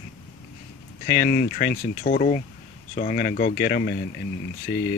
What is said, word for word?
ten trains in total, so I'm gonna go get them and, and see